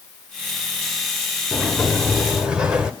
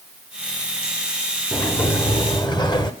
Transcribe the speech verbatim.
you